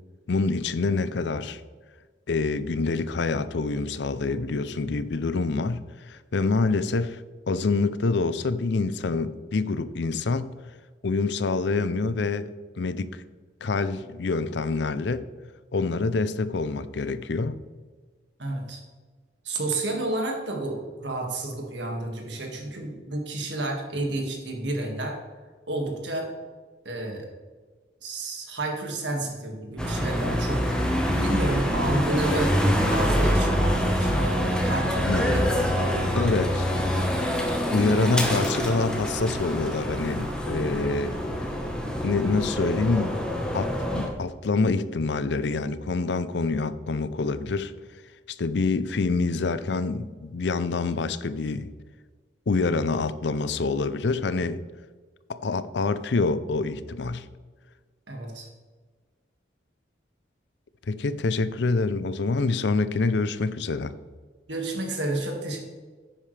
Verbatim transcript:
Bunun içinde ne kadar e, gündelik hayata uyum sağlayabiliyorsun gibi bir durum var. Ve maalesef azınlıkta da olsa bir insan, bir grup insan uyum sağlayamıyor ve medikal yöntemlerle onlara destek olmak gerekiyor. Evet. Sosyal olarak da bu rahatsızlık uyandırıcı bir şey. Çünkü bu kişiler, A D H D bireyler oldukça e, s- hypersensitive gibi bir şey. Yani çok bilmiyorum algıları bozulmuş genel olarak. Evet. Evet. Uyarana karşı daha hassas oluyorlar. Hani eee, ne, nasıl söyleyeyim? At- atlama ihtimalleri, yani konudan konuya atlamak olabilir. İşte bir filmi izlerken bir yandan başka bir uyarana atlaması olabilir. Hani a- artıyor o ihtimal. Evet. Peki, teşekkür ederim o zaman. Bir sonrakine görüşmek üzere. Görüşmek üzere. Çok teşekkür